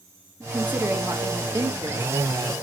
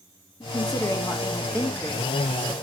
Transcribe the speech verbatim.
considering what you have been through.